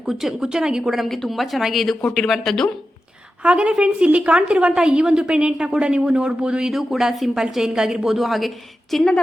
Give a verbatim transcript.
ಕುಚ್ಚ ಕುಚ್ಚನಾಗಿ ಕೂಡ ನಮಗೆ ತುಂಬ ಚೆನ್ನಾಗಿ ಇದು ಕೊಟ್ಟಿರುವಂಥದ್ದು. ಹಾಗೆಯೇ ಫ್ರೆಂಡ್ಸ್ ಇಲ್ಲಿ ಕಾಣ್ತಿರುವಂತಹ ಈ ಒಂದು ಪೆಂಡೆಂಟ್ನ ಕೂಡ ನೀವು ನೋಡ್ಬೋದು. ಇದು ಕೂಡ ಸಿಂಪಲ್ ಚೈನ್ಗಾಗಿರ್ಬೋದು, ಹಾಗೆ ಚಿನ್ನದ